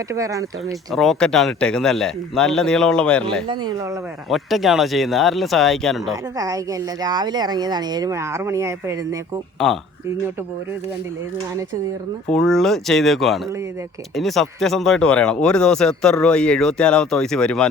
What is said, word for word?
Rocket ആണ് ഇട്ടേക്കുന്നത് അല്ലേ? നല്ല നീളമുള്ള പയറല്ലേ? നല്ല നീളമുള്ള പയറാണ്. ഒറ്റയ്ക്കാണോ ചെയ്യുന്നത്? ആരെങ്കിലും സഹായിക്കാനുണ്ടോ? സഹായിക്കാനില്ല. രാവിലെ ഇറങ്ങിയതാണ്. ഏഴ് മണി ആറ് മണിയായപ്പോ എഴുന്നേക്കും. ആ ഇങ്ങോട്ട് പോരും. ഇത് കണ്ടില്ലേ, ഇത് നനച്ച് തീർന്ന് ഫുള്ള് ചെയ്തേക്കുവാണ്. ഇനി സത്യസന്ധമായിട്ട് പറയണം, ഒരു ദിവസം എത്ര രൂപ ഈ എഴുപത്തിനാലാമത്തെ വയസ്സിൽ വരുമാനം?